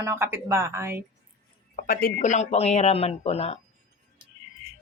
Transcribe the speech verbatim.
ng kapitbahay. Kapatid ko lang po ang hiraman ko na